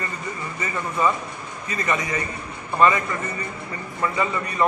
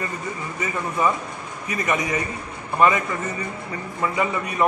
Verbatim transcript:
निर्देश अनुसार की निकाली जाएगी। हमारा एक प्रतिनिधिमंडल अभी